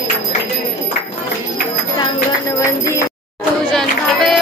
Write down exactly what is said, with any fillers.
टांगणबंदी पूजन भावे